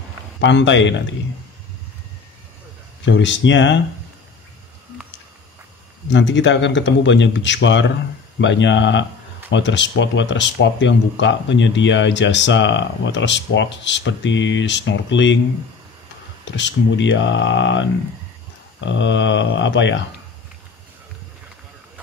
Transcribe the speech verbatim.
pantai nanti. Teorisnya nanti kita akan ketemu banyak beach bar, banyak water spot water spot yang buka, penyedia jasa water spot seperti snorkeling, terus kemudian uh, apa ya